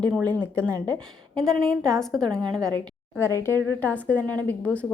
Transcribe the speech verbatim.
ഇതിനുള്ളിൽ നിൽക്കുന്നുണ്ട്. എന്താണെങ്കിലും ടാസ്ക് തുടങ്ങുകയാണ്. വെറൈറ്റി വെറൈറ്റി ആയിട്ടൊരു ടാസ്ക് തന്നെയാണ് ബിഗ് ബോസ്